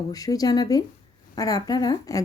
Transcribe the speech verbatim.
অবশ্যই জানাবেন। আর আপনারা